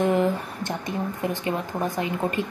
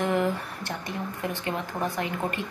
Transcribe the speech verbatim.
जाती हूँ, फिर उसके बाद थोड़ा सा इनको ठीक